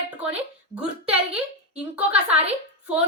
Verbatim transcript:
పెట్టుకొని గుర్తెరిగి ఇంకొకసారి ఫోన్